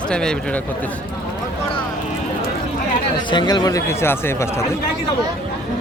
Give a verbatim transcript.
Time এই ভিডিওটা করতেছি। সিঙ্গেল বডি কিছু আছে এই পাশটাতে।